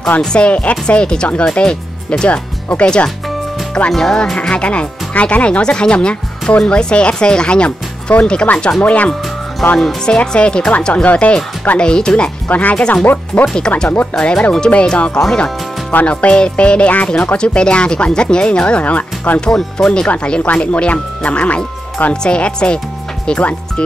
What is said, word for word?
Còn xê ét xê thì chọn giê tê, được chưa? Ok chưa? Các bạn nhớ hai cái này, hai cái này nó rất hay nhầm nhá. Phone với xê ét xê là hay nhầm. Phone thì các bạn chọn modem, còn xê ét xê thì các bạn chọn giê tê. Các bạn để ý chứ này. Còn hai cái dòng bot, bot thì các bạn chọn bot ở đây bắt đầu bằng chữ B cho có hết rồi. Còn ở P, pê đê a thì nó có chữ pê đê a thì các bạn rất nhớ nhớ rồi không ạ? Còn phone, phone thì các bạn phải liên quan đến modem là mã máy. Còn xê ét xê thì các bạn